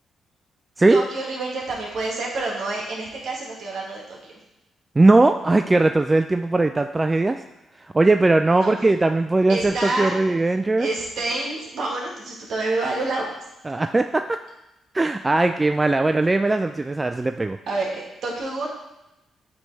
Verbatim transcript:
¿Sí? Tokyo Revenger también puede ser, pero no es- en este caso no estoy hablando de Tokio. ¿No? Ay, que retrocede el tiempo para evitar tragedias. Oye, pero no, No. porque también podría ser Tokyo Está Revengers. Stains. Vámonos, entonces tú también me vas a los lados. Ay, qué mala. Bueno, léeme las opciones a ver si le pego. A ver, Tokyo Ghoul,